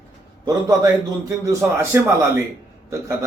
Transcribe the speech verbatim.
परंतु आता हे दोन तीन दिवसात असे माल आले तर